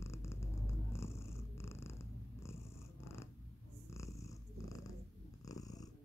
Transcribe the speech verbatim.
(no speech)